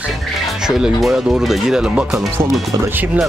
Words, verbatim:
Şöyle yuvaya doğru da girelim bakalım fındıklarda kimler